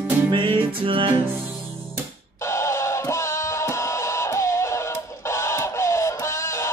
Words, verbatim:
made to last.